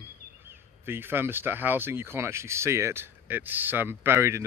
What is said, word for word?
the thermostat housing. You can't actually see it. It's um, buried in the